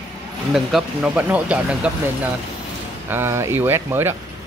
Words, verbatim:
nâng cấp, nó vẫn hỗ trợ nâng cấp lên uh, uh, iOS mới đó.